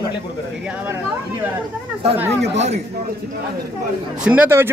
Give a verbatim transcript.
சின்னத்தை வச்சு